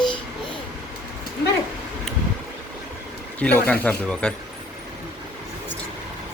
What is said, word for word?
Kilo kan sampai bakat.